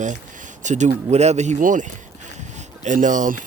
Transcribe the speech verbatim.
man, to do whatever he wanted. And um,